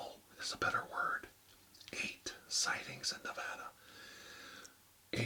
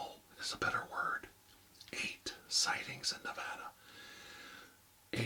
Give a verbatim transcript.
is a better word. Eight sightings in Nevada.